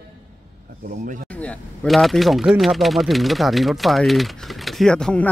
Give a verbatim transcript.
ตกลงไม่ใช่เนี่ยเวลาตีสองครึ่งนะครับเรามาถึงสถานีรถไฟที่จะต้อง